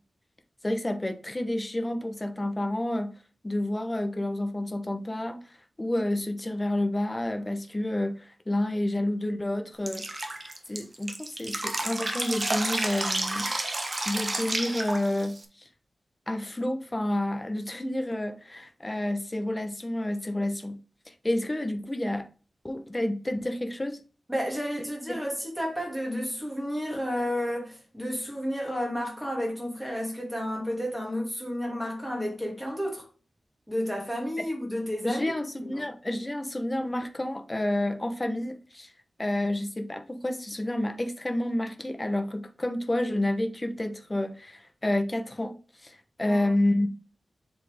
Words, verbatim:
C'est vrai que ça peut être très déchirant pour certains parents, heu, de voir, heu, que leurs enfants ne s'entendent pas ou, heu, se tirent vers le bas, heu, parce que, heu, l'un est jaloux de l'autre, heu. C'est donc je pense que c'est c'est important de tenir, hem, de tenir, heu, à flot, enfin à de tenir, heu heu, ces relations, heu, ces relations. Et est-ce que du coup il y a ou tu allais peut-être dire quelque chose? Bah, j'allais te dire, si t'as pas de, de souvenirs, euh, de souvenirs euh, marquants avec ton frère, est-ce que t'as un, peut-être un autre souvenir marquant avec quelqu'un d'autre? De ta famille ou de tes J'ai amis? un souvenir j'ai un souvenir marquant, heu, en famille. Heu, je sais pas pourquoi ce souvenir m'a extrêmement marquée alors que comme toi, je n'avais que peut-être, heu heu, quatre ans. Oh. Hem